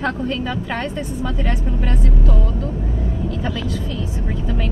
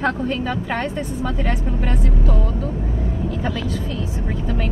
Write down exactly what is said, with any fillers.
Tá correndo atrás desses materiais pelo Brasil todo e tá bem difícil, porque também